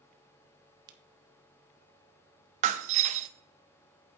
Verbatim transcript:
(no speech)